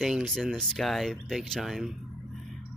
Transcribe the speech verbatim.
things in the sky big time.